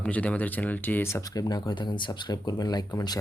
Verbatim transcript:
আপনি যদি আমাদের চ্যানেলটি সাবস্ক্রাইব না করে থাকেন সাবস্ক্রাইব করবেন, লাইক কমেন্ট শেয়ার